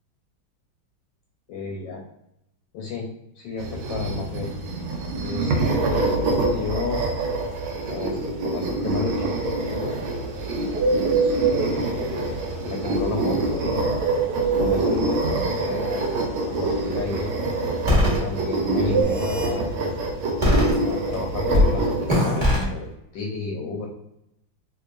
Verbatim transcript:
Eh, ya. Pues sí, sí, afortunadamente eh, en ese sentido, este, con ese tema del tiempo, pues eh, me compro una moto que con ese dinero puedo hacer, puedo ir ahí también mínimo a, a trabajar en una secretaria, tipo Didi o Uber.